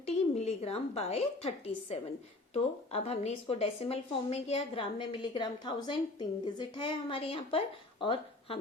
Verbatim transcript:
Thirty milligram by thirty seven. तो अब हमने इसको डेसिमल फॉर्म में किया, ग्राम में मिलीग्राम थाउजेंड, तीन डिजिट है हमारे यहाँ पर, और हम